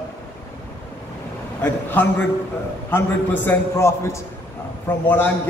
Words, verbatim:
one hundred percent profit uh, from what I'm getting.